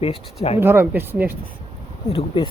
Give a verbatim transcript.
paste চাই, ধরো আমি পেস্ট নিয়ে আসতেছি, এটুকু পেস্ট